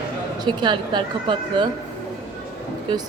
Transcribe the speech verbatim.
Şekerlikler kapaklı. Göster